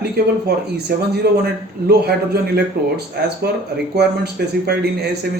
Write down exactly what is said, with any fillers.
applicable for E seven zero one eight low hydrogen electrodes as per requirement specified in A S M E